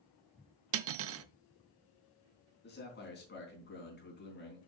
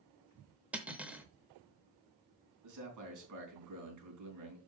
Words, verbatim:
The sapphire spark had grown to a glimmering